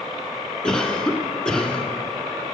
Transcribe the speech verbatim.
(no speech)